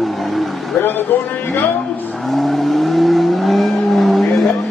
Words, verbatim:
Around the corner he goes.